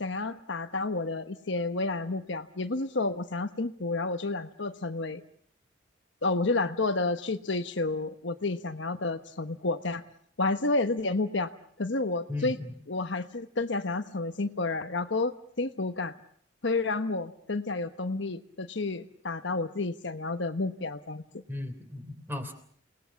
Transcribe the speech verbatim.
想要达到我的一些未来的目标，也不是说我想要幸福，然后我就懒惰成为，呃，我就懒惰的去追求我自己想要的成果，这样我还是会有自己的目标，可是我最、嗯、我还是更加想要成为幸福的人，然后幸福感会让我更加有动力的去达到我自己想要的目标，这样子。嗯哦，